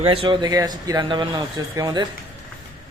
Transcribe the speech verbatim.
Guys চলো দেখে আসি কি রান্না বান্না হচ্ছে আজকে আমাদের।